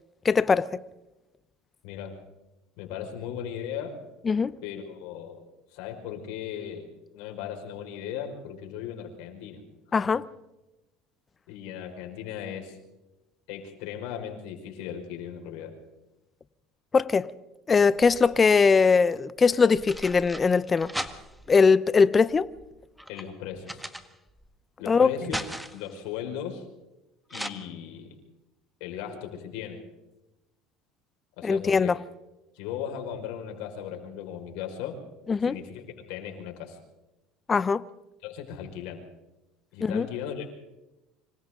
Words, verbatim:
¿Qué te parece? Mira, me parece muy buena idea, Ujú. pero ¿sabes por qué no me parece una buena idea? Porque yo vivo en Argentina Ajá. y en Argentina es extremadamente difícil adquirir una propiedad. ¿Por qué? Eh, ¿qué es lo que, qué es lo difícil en, en el tema? ¿El, el precio? En los precios. Los Ok. precios, los sueldos y el gasto que se tiene. O sea, Entiendo. porque si vos vas a comprar una casa, por ejemplo, como mi caso, Ujú. significa que no tenés una casa. Ajá. Entonces estás alquilando. Y si estás Ujú. alquilando,